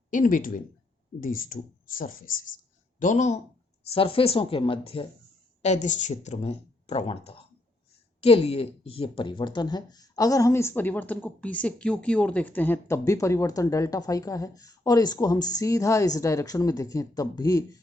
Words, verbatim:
In between these two surfaces, दोनों सरफेसों के मध्य अदिश क्षेत्र में प्रवणता के लिए ये परिवर्तन है। अगर हम इस परिवर्तन को P से Q की ओर देखते हैं तब भी परिवर्तन डेल्टा फाई का है, और इसको हम सीधा इस डायरेक्शन में देखें तब भी